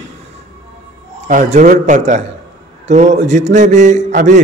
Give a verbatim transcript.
ज़रूरत पड़ता है। तो जितने भी अभी